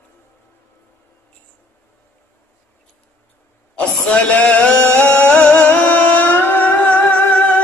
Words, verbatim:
الصلاة